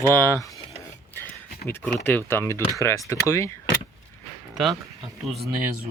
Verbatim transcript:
Два. Відкрутив, там ідуть хрестикові. Так, а тут знизу